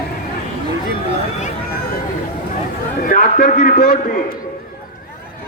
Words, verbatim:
doctor की report भी